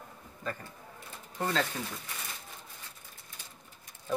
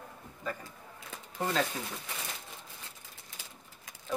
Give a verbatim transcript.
দেখেন খুবই নাইস কিন্তু